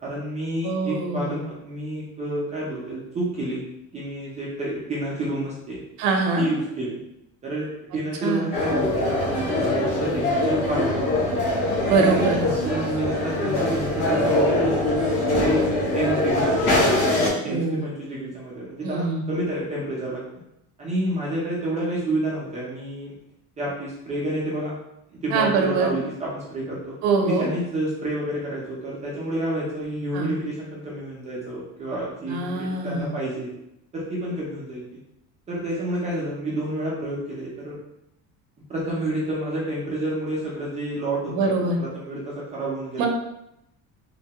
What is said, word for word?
कारण मी एक हो. पालन मी एक अ, काय बोलता येईल चूक केली, की मी जे ट टिनाची रूम असते, हां, ती हां. यूज केली. तर अ, टिनाची अच्छा. रूम काय होतं, की आपल्याला लाईटचा रेग्युलर पास होतो. आणि बरोबर. दोन दिवसातून तीन वेळा ते सेम टेम्परेचर तेवीस ते हं. पंचवीस डिग्रीच्या मध्ये म्हणजे त्याला हं. कमी टे टेम्परेचर लागतं. आणि माझ्याकडे तेवढ्या काही सुविधा नव्हत्या. मी ते आपली स्प्रे गन येते बघा, ती हां, बॉटल बरोबर. लावली की आपण स्प्रे करतो. हो, मी हो. त्यानेच स्प्रे वगैरे करायचो. तर त्याच्यामुळे काय व्हायचं, हां. ह्युमिडिफिकेशन पण कमी होऊन जायचं किंवा जी ह्युमिडिटी त्याला हां. पाहिजे, तर ती पण कमी होऊन जायची. तर त्याच्यामुळे काय झालं, मी दोन वेळा प्रयोग केले. तर प्रथम वेळी तर माझं टेम्परेचरमुळे सगळं जे लॉट होता, तो बरोबर. प्रथम वेळी तसा खराब होऊन गेला. मग